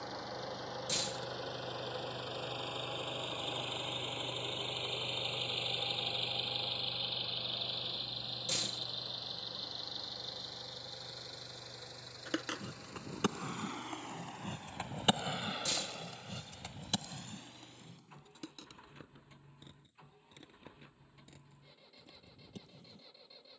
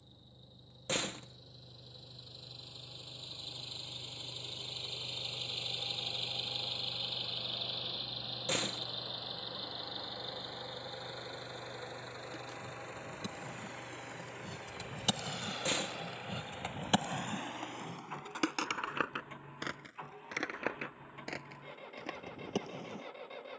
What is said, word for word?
(no speech)